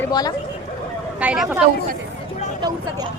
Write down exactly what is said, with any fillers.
बोला काही नाही, फक्त उरकत फक्त उरकत या